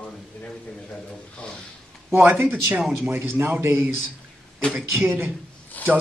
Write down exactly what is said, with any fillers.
and, and everything they've had to overcome. Well, I think the challenge, Mike, is nowadays if a kid